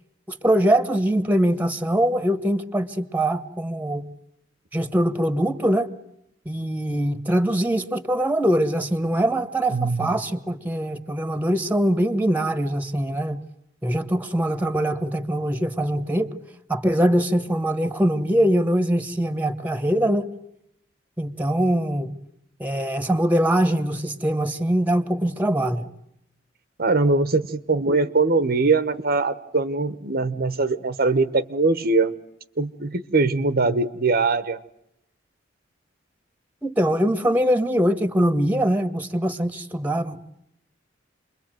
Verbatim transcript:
Os projetos de implementação, eu tenho que participar como gestor do produto, né? E traduzir isso para os programadores. Assim, não é uma tarefa fácil, porque os programadores são bem binários, assim, né? Eu já estou acostumado a trabalhar com tecnologia faz um tempo, apesar de eu ser formado em economia e eu não exerci a minha carreira, né? Então, é, essa modelagem do sistema, assim, dá um pouco de trabalho. Caramba, você se formou em economia, mas está atuando na- nessa, nessa área de tecnologia. O, o que te fez de mudar de, de área? Então, eu me formei em dois mil e oito em economia, né? Eu gostei bastante de estudar